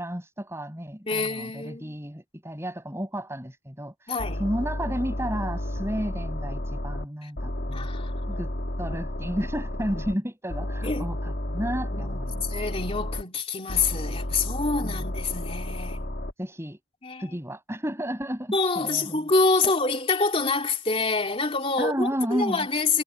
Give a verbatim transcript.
フランスとかね、あのベルギー、イタリアとかも多かったんですけど、はい、その中で見たらスウェーデンが一番なんかグッドルッキングな感じの人が多かったなって思います。スウェーデンよく聞きます。やっぱそうなんですね。ぜひ次は。もう私北欧そう行ったことなくて、なんかもう本当はねす